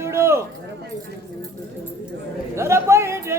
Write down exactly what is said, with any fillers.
గరపై